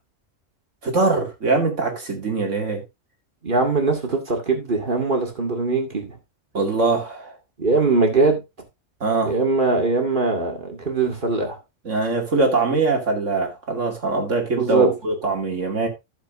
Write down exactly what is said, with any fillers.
فطار يا عم، انت عكس الدنيا ليه؟ يا عم الناس بتفطر كبده، هم الاسكندرانيين كده. والله. يا اما جات، يا اه. اما يا اما كبده الفلاح. يعني فول يا طعمية يا فلاح، خلاص هنقضيها كبدة بالظبط. وفول وطعمية، ما